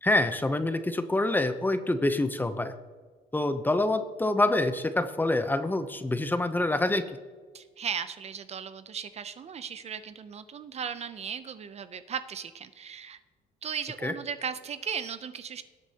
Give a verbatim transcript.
হ্যাঁ, সবাই মিলে কিছু করলে ও একটু বেশি উৎসাহ পায়। তো দলবদ্ধভাবে শেখার ফলে আগ্রহ স বেশি সময় ধরে রাখা যায় কি? হ্যাঁ, আসলে এই যে দলবদ্ধ শেখার সময় শিশুরা কিন্তু নতুন ধারণা নিয়ে গভীরভাবে ভাবতে শিখেন। তো এই যে ওকে। অন্যদের কাছ থেকে নতুন কিছু